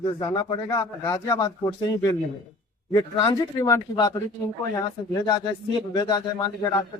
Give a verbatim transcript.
जाना पड़ेगा, गाजियाबाद कोर्ट से ही बेल मिलेगा। ये ट्रांजिट रिमांड की बात हो रही थी, इनको यहाँ से भेजा जाए, सेफ भेजा जाए। मान लीजिए